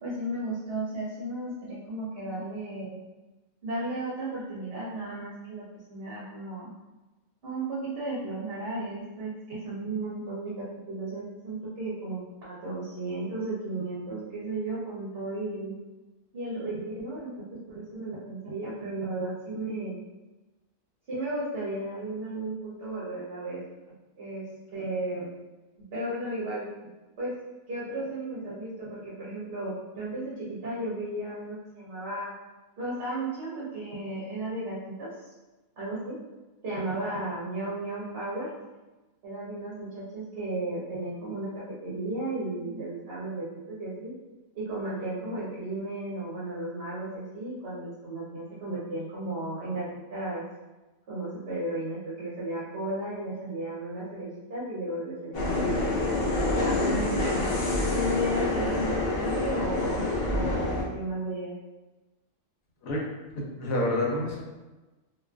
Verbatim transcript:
pues sí me gustó, o sea, sí me gustaría como que darle, darle otra oportunidad, nada más que lo que sí me da como, como un poquito de flojera es pues que son un montón de capítulos, o sea, sí siento que como cuatrocientos o quinientos qué sé yo, con todo y el, y el relleno, entonces por eso no la pensaría, pero la verdad sí me, sí me gustaría en algún, algún punto volverla a ver. Este, pero bueno, igual, pues, ¿qué otros animes has visto? Porque, por ejemplo, yo antes de chiquita yo veía uno que se llamaba, me gustaba mucho porque era de gatitos, algo así. Se llamaba Meow Meow Power. Era de unas muchachas que tenían como una cafetería y les gustaban los gatitos y así. Y combatían como el crimen o bueno, los malos y así. Y cuando los combatían se convertían como en gatitas como superheroínas porque les salía cola y les salían unas orejitas y luego les salían como ah, bueno, no sé. ¿Tú veías ese tipo de anime o, o qué más veías? Rick, la verdad no me